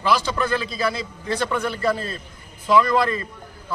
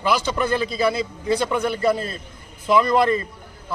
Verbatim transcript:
రాష్ట్ర ప్రజలకి కానీ దేశ ప్రజలకు కానీ స్వామివారి